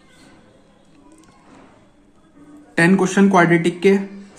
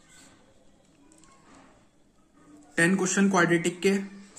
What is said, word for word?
ten question quadratic के